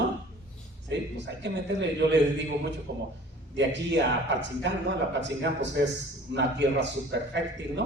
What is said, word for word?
¿sí? Pues hay que meterle, yo les digo mucho como de aquí a Patzingán, ¿no? La Patzingán pues es una tierra súper fértil, ¿no?